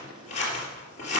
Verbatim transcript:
(no speech)